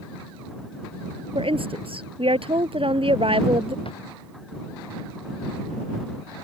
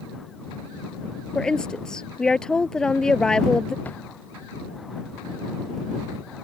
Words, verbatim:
For instance, we are told that on the arrival of the